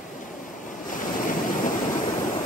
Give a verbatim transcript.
(no speech)